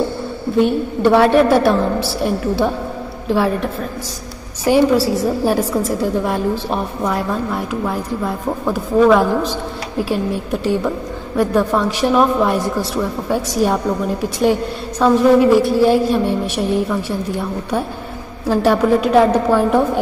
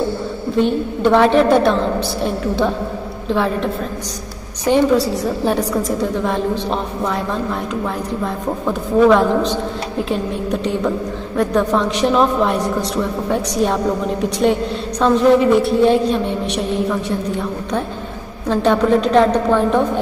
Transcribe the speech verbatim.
we divided the terms into the divided difference. Same procedure, let us consider the values of y one, y two, y three, y four. For the four values, we can make the table with the function of y is equals to f of x. ये आप लोगों ने पिछले sums में भी देख लिया है कि हमें हमेशा यही फंक्शन दिया होता है, and tabulated at the point of